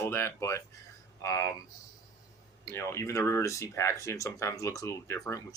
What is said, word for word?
know that, but um, you know, even the River to Sea packaging sometimes looks a little different, which